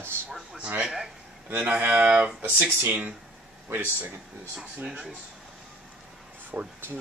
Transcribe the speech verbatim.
Alright, and then I have a sixteen. Wait a second, is it sixteen inches? fourteen.